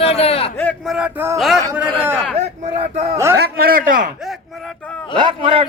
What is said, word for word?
एक मराठा, एक मराठा, एक मराठा, एक मराठा, एक मराठा, एक मराठा.